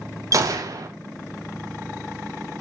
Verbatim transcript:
(no speech)